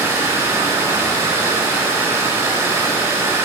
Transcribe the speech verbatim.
(no speech)